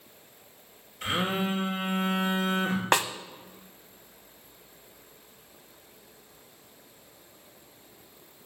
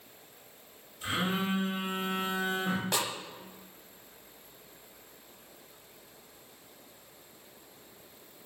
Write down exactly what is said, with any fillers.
(no speech)